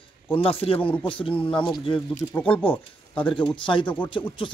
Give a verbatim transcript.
কন্যাশ্রী এবং রূপশ্রী নামক যে দুটি প্রকল্প তাদেরকে উৎসাহিত করছে। উচ্চ